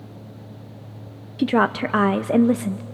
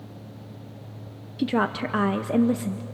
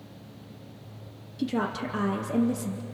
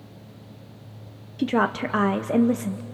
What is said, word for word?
She dropped her eyes and listened.